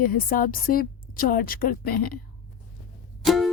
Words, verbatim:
के हिसाब से चार्ज करते हैं।